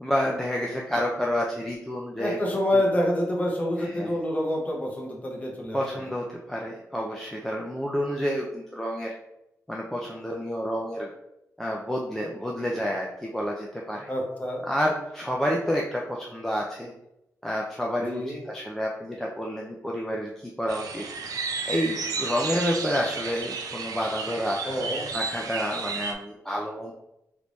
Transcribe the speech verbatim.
বা দেখা গেছে কারো, কারো আছে ঋতু অনুযায়ী একটা সময়ে দেখা যেতে পারে সবুজের থেকে হ্যাঁ, অন্যরকম একটা পছন্দের তালিকায় চলে আসে। পছন্দ হতে পারে অবশ্যই। কারণ মুড অনুযায়ীও কিন্তু রঙের মানে পছন্দনীয় রঙের আ বদলে বদলে যায় আরকি বলা যেতে পারে। আচ্ছা, আর সবারই তো একটা পছন্দ আছে। আ সবারই জি, উচিত আসলে আপনি যেটা বললেন যে পরিবারের কি করা উচিত। এই রঙের ব্যাপারে আসলে কোন বাঁধা ধরা হ্যাঁ, রাখাটা মানে আমি ভালো মনে